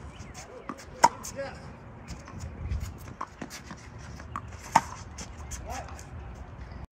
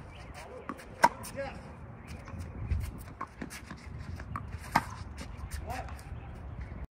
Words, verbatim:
Yes. What?